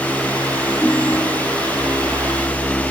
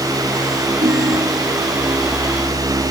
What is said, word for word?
(no speech)